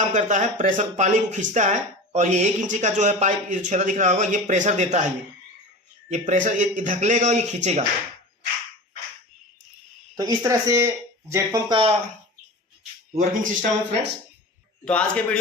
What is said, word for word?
काम करता है, प्रेशर पानी को खींचता है और ये एक इंची का जो है पाइप ये छेदा दिख रहा होगा, ये प्रेशर देता है, ये ये प्रेशर ये धकेलेगा और ये खींचेगा। तो इस तरह से जेट पंप का वर्किंग सिस्टम है फ्रेंड्स। तो आज के वीडियो